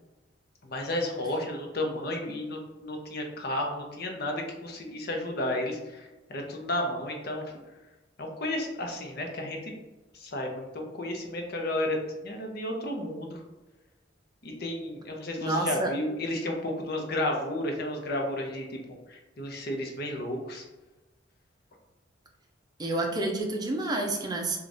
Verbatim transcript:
Mas as rochas, o tamanho, e não, não tinha carro, não tinha nada que conseguisse ajudar eles. Era tudo na mão, então é um conhecimento assim, né? Que a gente saiba. Então o conhecimento que a galera tinha era de outro mundo. E tem, eu não sei se você já Nossa, viu, eles têm um pouco de umas gravuras, né? Umas gravuras de tipo, de uns seres bem loucos. eu acredito demais que nas